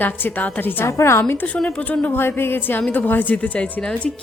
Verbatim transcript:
ডাকছে তাড়াতাড়ি। তারপর আমি তো শুনে প্রচণ্ড ভয় পেয়ে গেছি, আমি তো ভয় যেতে চাইছি না। বলছি